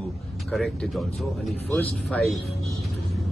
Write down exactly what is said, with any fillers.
correct it also. And the first five